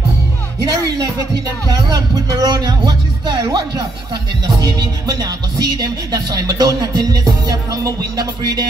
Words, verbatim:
In a real life, I think them can ramp with me around here. Watch his style, watch out. That them not see me, me nah go see them. That's why I don't attend the see from my window, my free them.